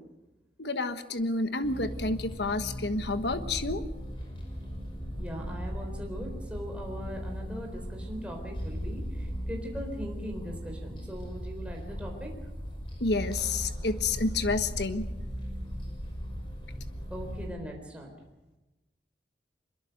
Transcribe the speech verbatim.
Good afternoon. I'm good. Thank you for asking. How about you? Yeah, I am also good. So our another discussion topic will be critical thinking discussion. So do you like the topic? Yes, it's interesting. Okay, then let's start.